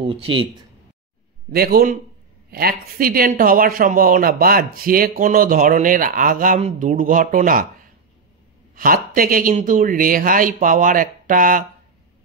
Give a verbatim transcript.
উচিত। দেখুন, অ্যাক্সিডেন্ট হওয়ার সম্ভাবনা বা যে কোনো ধরনের আগাম দুর্ঘটনা হাত থেকে কিন্তু রেহাই পাওয়ার একটা